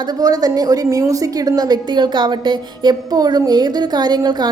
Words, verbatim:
അതുപോലെ തന്നെ ഒരു മ്യൂസിക് ഇടുന്ന വ്യക്തികൾക്കാവട്ടെ എപ്പോഴും ഏതൊരു കാര്യങ്ങൾ